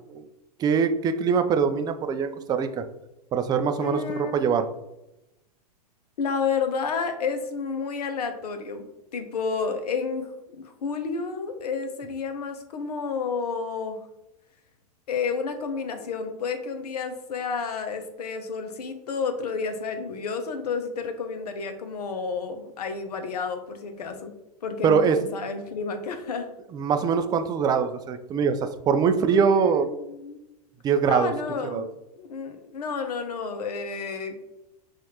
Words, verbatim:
¿Qué, qué clima predomina por allá en Costa Rica? Para saber más o menos qué ropa llevar. La verdad es muy aleatorio. Tipo, en julio eh, sería más como eh, una combinación. Puede que un día sea este solcito, otro día sea lluvioso, entonces sí te recomendaría como ahí variado por si acaso, porque Pero no se es sabe el clima acá. más o menos cuántos grados, o sea, que tú me digas, o sea, por muy frío, diez No, grados, quince no, grados. mm, no, no, no. eh,